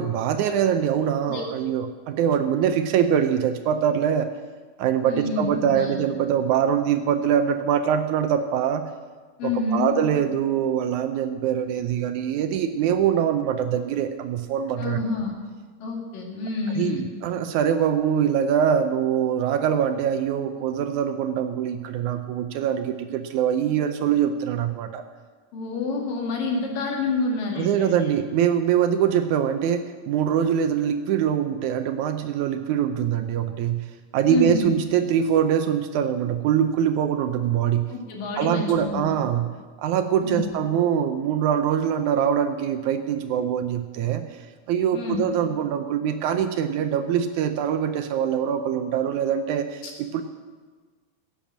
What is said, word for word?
బాధే లేదండి. అవునా? అయ్యో! అంటే వాడు ముందే ఫిక్స్ అయిపోయాడు. ఈళ్ళు చచ్చిపోతారులే. ఆయన హ్మ్. పట్టించుకోకపోతే, ఆయనే చనిపోతే ఒక భారం తీరిపోద్దిలే అన్నట్టు మాట్లాడుతున్నాడు తప్ప, ఒక బాధ హ్మ్. లేదు. వాళ్ళ నాన్న చనిపోయారనేది గాని, ఏది మేము ఉన్నామనమాట దగ్గరే. ఆమె ఫోన్ ఆహా! మాట్లాడేటప్పుడు. ఓకే. అది హ్మ్. ఆ! సరే బాబు ఇలాగా నువ్వు రాగలవా అంటే, అయ్యో! కుదరదనుకుంటా అంకుల్ ఇక్కడ నాకు వచ్చేదానికి టికెట్స్ లేవు. అయి ఇయి అని సొల్లు చెప్తున్నాడనమాట. ఓహో! మరి ఇంత దారుణంగా అదే ఉన్నారండి గదండీ. అసలు. మేము మేము అది కూడా చెప్పాము. అంటే మూడు రోజులు ఏదైనా లిక్విడ్‌లో ఉంటే అంటే మార్చిరిలో లిక్విడ్ ఉంటుందండి ఒకటి. అది వేసి హ్మ్. ఉంచితే మూడు, నాలుగు డేస్ ఉంచుతారనమాట. కుళ్ళి కుళ్ళిపోకుండా ఉంటుంది బాడీ. ఓకే. బాడీ అలా కూడా ఆ! మంచిగుంటుంది. అలా కూడా హ్మ్. చేస్తాము. మూడు, నాలుగు రోజులన్నా రావడానికి ప్రయత్నించు బాబు అని జెప్తే, అయ్యో! హ్మ్. కుదరదనుకుంటా అంకుల్ మీరు కానిచ్చేయండిలే డబ్బులిస్తే తగలబెట్టేసేవాళ్ళు ఎవరో ఒకళ్ళుంటారు. లేదంటే ఇప్పుడు